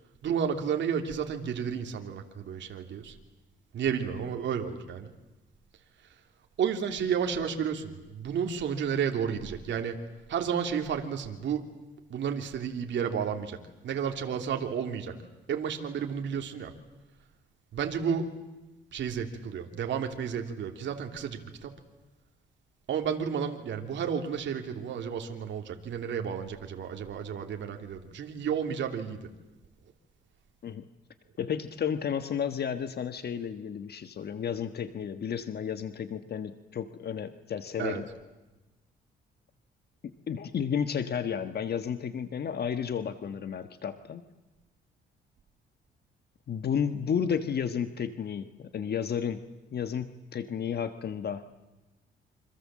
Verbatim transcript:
Durmadan akıllarına geliyor ki zaten geceleri insanların aklına böyle şeyler gelir. Niye bilmiyorum ama öyle olur yani. O yüzden şeyi yavaş yavaş görüyorsun. Bunun sonucu nereye doğru gidecek? Yani her zaman şeyin farkındasın. Bu bunların istediği iyi bir yere bağlanmayacak. Ne kadar çabalasalar da olmayacak. En başından beri bunu biliyorsun ya. Bence bu şeyi zevkli kılıyor. Devam etmeyi zevkli kılıyor. Ki zaten kısacık bir kitap. Ama ben durmadan yani bu her olduğunda şey bekledim. Ulan acaba sonunda ne olacak? Yine nereye bağlanacak acaba acaba acaba diye merak ediyordum. Çünkü iyi olmayacağı belliydi. Hı hı. E peki kitabın temasından ziyade sana şeyle ilgili bir şey soruyorum. Yazım tekniğiyle. Bilirsin ben yazım tekniklerini çok öne yani severim. Evet. İlgimi çeker yani. Ben yazım tekniklerine ayrıca odaklanırım her kitapta. Bun, buradaki yazım tekniği, hani yazarın yazım tekniği hakkında